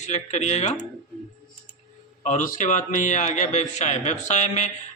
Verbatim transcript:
Select करिएगा और उसके बाद में ये आ गया व्यवसाय। व्यवसाय में